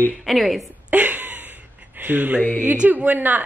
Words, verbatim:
Anyways. Too late. YouTube would not